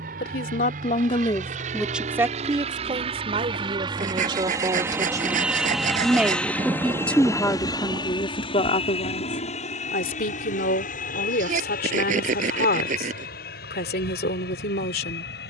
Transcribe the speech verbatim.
but he's not longer lived, which exactly explains my view of the nature of their attachment. Nay, it would be too hard upon you if it were otherwise. I speak, you know, only of such men as have hearts, pressing his own with emotion.